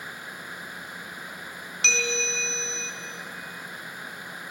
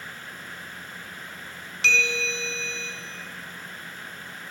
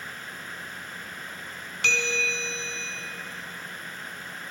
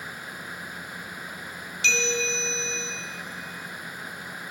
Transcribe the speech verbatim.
(no speech)